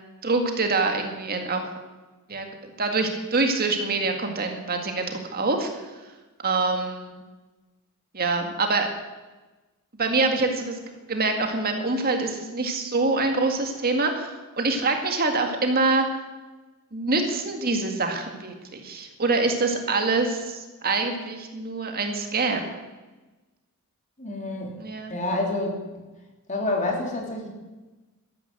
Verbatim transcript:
Druck, der da irgendwie auch ja, dadurch durch Social Media kommt ein wahnsinniger Druck auf. Ähm, ja, aber bei mir habe ich jetzt das gemerkt, auch in meinem Umfeld ist es nicht so ein großes Thema. Und ich frage mich halt auch immer, nützen diese Sachen wirklich? Oder ist das alles eigentlich nur ein Scam? Mhm. Ja. ja, also darüber weiß ich tatsächlich